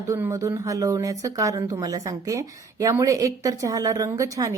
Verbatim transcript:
अधूनमधून हलवण्याचं कारण तुम्हाला सांगते. यामुळे एकतर चहाला रंग छान